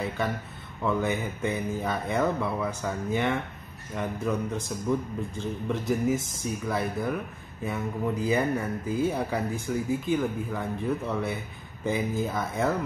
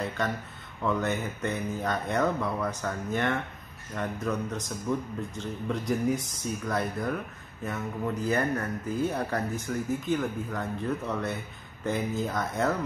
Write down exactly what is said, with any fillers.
disampaikan oleh T N I A L bahwasannya uh, drone tersebut berjenis Sea Glider, yang kemudian nanti akan diselidiki lebih lanjut oleh T N I A L